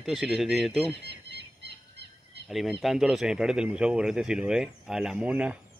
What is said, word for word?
Siloé de YouTube, alimentando a los ejemplares del Museo Popular de Siloé, a la mona